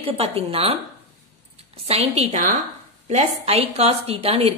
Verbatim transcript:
பாத்தீங்கன்னா sin theta plus I cos theta